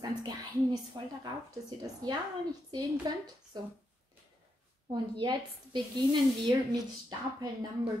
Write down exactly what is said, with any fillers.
ganz geheimnisvoll darauf, dass ihr das ja nicht sehen könnt. So. Und jetzt beginnen wir mit Stapel Number